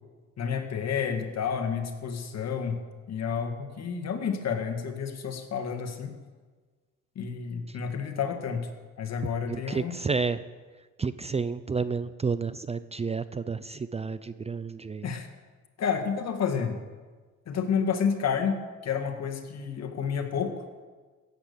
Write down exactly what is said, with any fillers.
na minha pele e tal, na minha disposição. E é algo que realmente, cara, antes eu via as pessoas falando assim e não acreditava tanto. Mas agora eu E o que que tenho. você, que que você implementou nessa dieta da cidade grande aí? Cara, o que que eu tô fazendo? Eu tô comendo bastante carne, que era uma coisa que eu comia pouco.